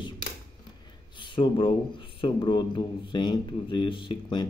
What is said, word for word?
Sobrou, sobrou duzentos e cinquenta